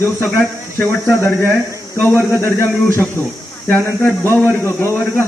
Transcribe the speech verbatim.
जो सगळ्यात शेवटचा दर्जा आहे क वर्ग दर्जा मिळू शकतो. त्यानंतर ब वर्ग ब वर्ग